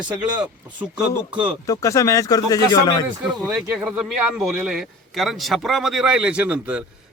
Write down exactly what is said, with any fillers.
सगळं सुख दुःख तो कसं मॅनेज करतो त्याच्या जीवनामध्ये. एक एकराचं मी अनुभवलेलं आहे, कारण छपरामध्ये राहिल्याच्या नंतर